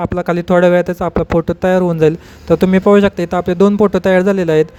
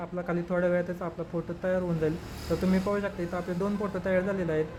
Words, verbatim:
आपला खाली थोड्या वेळातच आपला फोटो तयार होऊन जाईल. तर तुम्ही पाहू शकता इथं आपले दोन फोटो तयार झालेले आहेत.